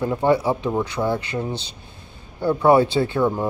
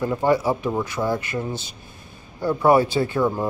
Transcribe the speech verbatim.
And if I up the retractions, that would probably take care of most.